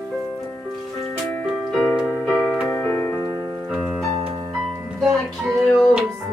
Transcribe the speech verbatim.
That kills